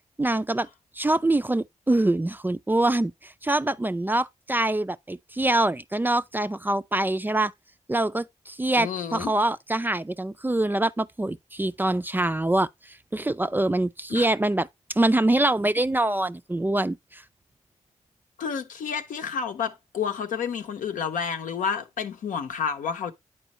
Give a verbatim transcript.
นางก็แบบชอบมีคนอื่นนะคุณอ้วนชอบแบบเหมือนนอกใจแบบไปเที่ยวเนี่ยก็นอกใจพอเขาไปใช่ป่ะเราก็เครียอืดเพราะเขามจะหายไปทั้งคืนแล้วแบบมาโผล่อีกทีตอนเช้าอ่ะรู้สึกว่าเออมันเครียดมันแบบมันทำให้เราไม่ได้นอนอะคุณอ้วนคือเครียดที่เขาแบบกลัวเขาจะไปมีคนอื่นระแวงหรือว่าเป็นห่วงเขาว่าเขา